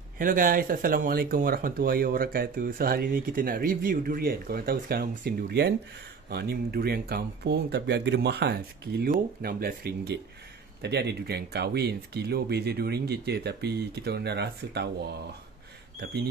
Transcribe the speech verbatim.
Hello guys, Assalamualaikum warahmatullahi wabarakatuh. So hari ni kita nak review durian. Korang tahu sekarang musim durian. ha, Ni durian kampung tapi harga mahal. Sekilo enam belas ringgit. Tadi ada durian kahwin, sekilo beza dua ringgit je. Tapi kita orang dah rasa tawar. Tapi ni